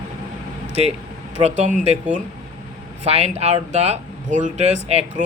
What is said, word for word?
তে প্রথম দেখুন find out the voltage across